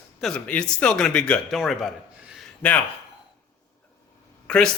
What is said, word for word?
Doesn't, it's still going to be good. Don't worry about it. Now, Chris